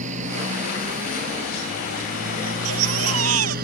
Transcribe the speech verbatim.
(no speech)